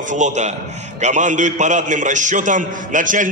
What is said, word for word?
флота. Командует парадным расчетом начальник